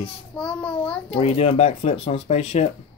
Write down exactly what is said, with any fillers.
Mama, what? Were you doing backflips on a spaceship?